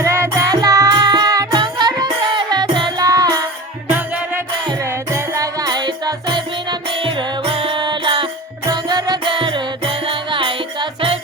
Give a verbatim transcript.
गरजला डोंगर गरजला डोंगर गरजला गायचा सैबीन मिरवला डोंगर गरजला गायचा